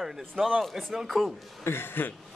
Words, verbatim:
It's not, it's not cool.